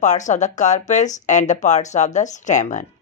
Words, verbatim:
parts of the carpels and the parts of the stamen.